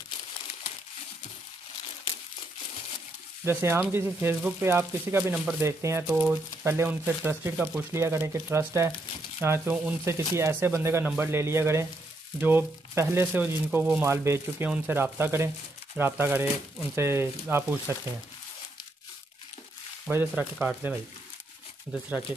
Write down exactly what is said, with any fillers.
जैसे हम किसी फेसबुक पे आप किसी का भी नंबर देखते हैं तो पहले उनसे ट्रस्टेड का पूछ लिया करें कि ट्रस्ट है, तो उनसे किसी ऐसे बंदे का नंबर ले लिया करें जो पहले से जिनको वो माल बेच चुके हैं, उनसे रब्ता करें रब्ता करें उनसे आप पूछ सकते हैं। भाई दस रख के काट दें भाई, दस रख के